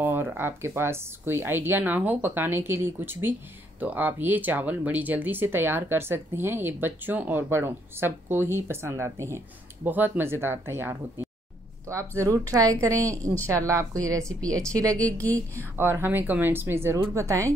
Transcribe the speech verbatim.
और आपके पास कोई आइडिया ना हो पकाने के लिए कुछ भी, तो आप ये चावल बड़ी जल्दी से तैयार कर सकते हैं। ये बच्चों और बड़ों सबको ही पसंद आते हैं, बहुत मज़ेदार तैयार होते हैं। तो आप ज़रूर ट्राई करें, इंशाल्लाह आपको ये रेसिपी अच्छी लगेगी और हमें कमेंट्स में ज़रूर बताएं।